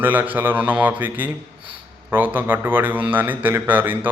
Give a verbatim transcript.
రెండు లక్షల రుణమాఫీకి ప్రభుత్వం కట్టుబడి ఉందని తెలిపారు. ఇంత